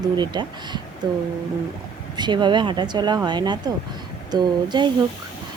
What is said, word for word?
দূর এটা, তো সেভাবে হাঁটা চলা হয় না, তো তো যাই হোক